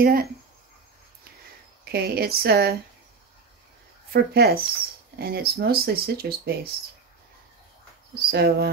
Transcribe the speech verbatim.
See that? Okay, it's uh, for pests, and it's mostly citrus based. So, um,